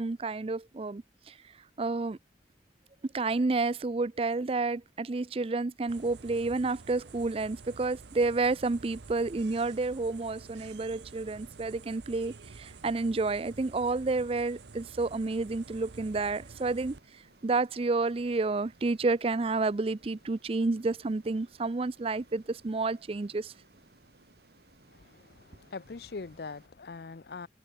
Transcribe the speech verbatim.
kind of um, uh, kindness, who would tell that at least children can go play even after school ends, because there were some people in near their home also, neighborhood children, where they can play and enjoy. I think all there were is so amazing to look in there. So I think that's really uh, teacher can have ability to change the something someone's life with the small changes. Appreciate that, and